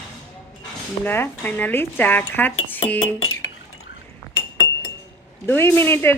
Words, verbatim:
আমরা ফাইনালি চা খাচ্ছি। দুই মিনিটের